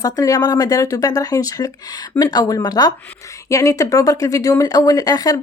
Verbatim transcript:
اللي عمرها ما دارته بعد راح ينجح لك من اول مره. يعني تبعوا برك الفيديو من الاول للاخر